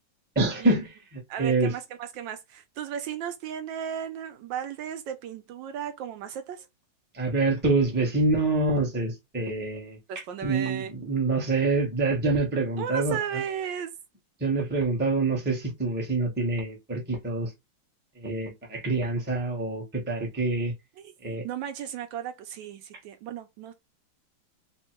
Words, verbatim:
A ver, ¿qué Es, más, qué más, qué más? ¿Tus vecinos tienen baldes de pintura como macetas? a ver, tus vecinos, este, Respóndeme. mm, no sé, ya, ya me he ¿Cómo no preguntado, ah, sabes? yo me he preguntado, no sé si tu vecino tiene puerquitos eh, para crianza o qué tal que, eh, No manches, se me acaba de... ac- Sí, sí tiene... Bueno, no.